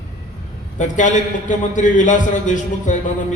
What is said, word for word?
तत्कालीन मुख्यमंत्री विलासराव देशमुख साहेबांना